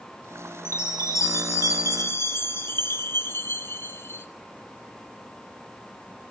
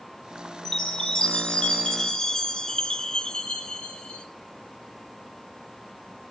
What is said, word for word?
(no speech)